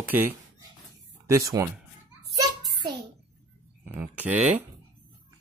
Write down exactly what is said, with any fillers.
Okay, this one. Sexy. Okay.